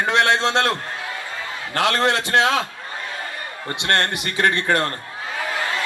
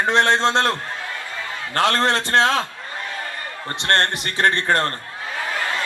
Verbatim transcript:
రెండు వేల ఐదు వందలు నాలుగు వేలు వచ్చినాయా? వచ్చినాయండి. సీక్రెట్కి ఇక్కడే ఉన్నా.